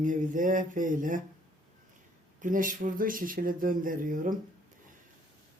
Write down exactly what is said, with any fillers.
Evi de böyle güneş vurduğu için şöyle döndürüyorum.